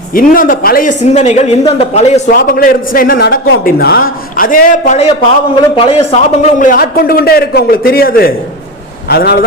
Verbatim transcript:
இன்னும் அந்த பழைய சிந்தனைகள், இன்னும் அந்த பழைய சுவாபங்களே இருந்துச்சுன்னா என்ன நடக்கும் அப்படின்னா, அதே பழைய பாவங்களும் பழைய சாபங்களும் உங்களை ஆட்கொண்டு கொண்டே இருக்கும், உங்களுக்கு தெரியாது. அதனாலதான்